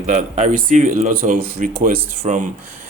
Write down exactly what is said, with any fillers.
that I receive a lot of requests from